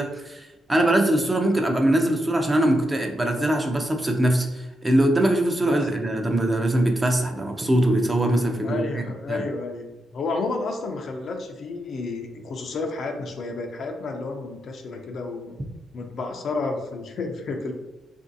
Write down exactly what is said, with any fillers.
انا بنزل الصوره، ممكن ابقى منزل الصوره عشان انا مكتئب، بنزلها عشان بس ابسط نفسي. اللي قدامك يشوف الصوره يقول إيه ده ده ده مثلا بيتفسح، ده مبسوط وبيتصور مثلا في ايوه المكان. ايوه ايوه. هو عموما اصلا ما خلتش فيه خصوصيه في حياتنا شويه، بقت حياتنا اللي هو منتشره كده ومتبعثره في ال- في